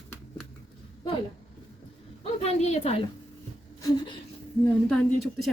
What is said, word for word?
Böyle. Ama pendiye yeterli. Yani pendiye çok da şey